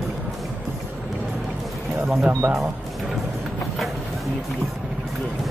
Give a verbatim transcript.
May abang gamba ako. Sige, sige. Sige.